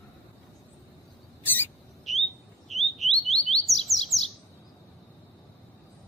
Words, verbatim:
(no speech)